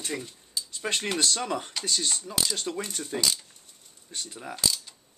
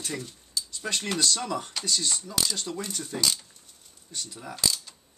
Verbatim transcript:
especially in the summer. This is not just a winter thing. Listen to that.